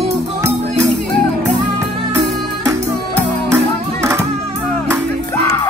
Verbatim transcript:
(no speech)